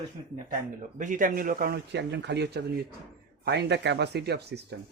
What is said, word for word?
Minute time নিল, বেশি time নিল কারণ হচ্ছে একজন খালি হচ্ছে তো নিয়ে হচ্ছে। Find the capacity of system.